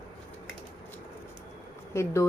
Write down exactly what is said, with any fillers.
हे दोन